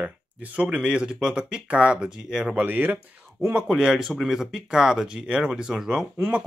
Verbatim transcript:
de sobremesa de planta picada de erva baleeira, uma colher de sobremesa picada de erva de São João, uma